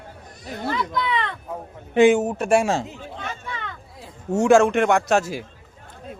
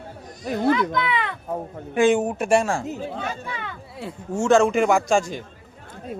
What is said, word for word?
এই উট দেখ না, উট আর উটের বাচ্চা আছে।